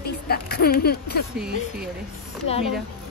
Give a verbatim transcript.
artista. Sí, sí eres. Claro. Mira.